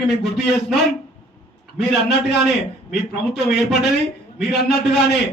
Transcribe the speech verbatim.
మేము గుర్తు చేస్తున్నాం. మీరు అన్నట్టుగానే మీ ప్రభుత్వం ఏర్పడ్డది, మీరు అన్నట్టుగానే